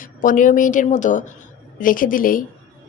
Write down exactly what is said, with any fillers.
পনেরো মিনিটের মতো রেখে দিলেই